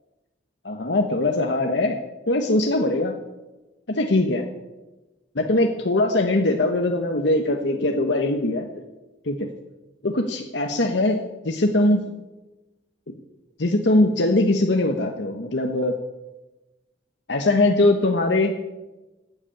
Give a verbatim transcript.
हाँ थोड़ा सा हार्ड है, तो एक सोचना पड़ेगा। अच्छा ठीक है, मैं तुम्हें एक थोड़ा सा हिंट देता हूँ, क्योंकि तुमने मुझे एक एक या दो बार हिंट दिया, ठीक है। तो कुछ ऐसा है जिसे तुम जिसे तुम जल्दी किसी को नहीं बताते हो, मतलब ऐसा है जो तुम्हारे